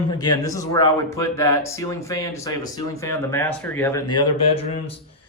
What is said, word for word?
Again, this is where I would put that ceiling fan. Just say you have a ceiling fan, the master, you have it in the other bedrooms.